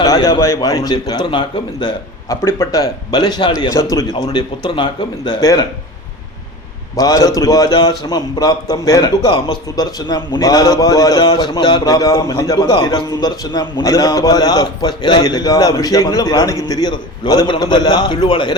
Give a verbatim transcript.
ராஜாபாய் அவனுடைய புத்திரனாக்கம் இந்த அப்படிப்பட்ட பலசாலி சத்ருஜித் அவனுடைய புத்திரனாக்கம் இந்த பேரன் भारद्वाजाश्रमं प्राप्तं बन्धुकामस्तु दर्शनं मुनिनाश्रमं प्राप्तं बन्धुकामस्तु दर्शनं मुनिनावादितः पश्चात् எல்லா விஷயங்களும் ராணிக்கு தெரிகிறது. லோகம் நடந்ததெல்லாம் சொல்லுவாளே.